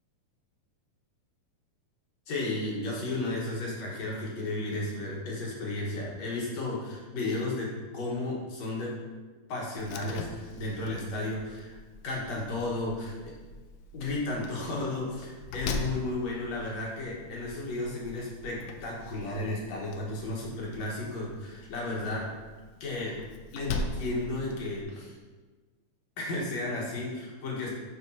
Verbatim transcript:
Sí, yo soy uno de esos extranjeros que quiere vivir esper- esa experiencia. He visto videos de cómo son de pasionales dentro del estadio. Cantan todo, eh, gritan todo. Es muy, muy bueno. La verdad que en esos videos se mira espectacular el estadio cuando son los superclásicos. La verdad que le entiendo de que sean así, porque